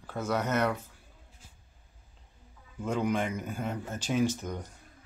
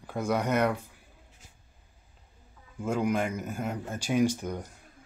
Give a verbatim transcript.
because I have little magnet. I, I changed the